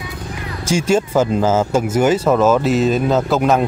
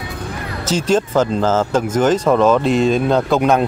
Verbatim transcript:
chi tiết phần tầng dưới, sau đó đi đến công năng